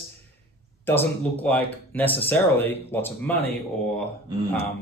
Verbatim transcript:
doesn't look like necessarily lots of money or mm. um,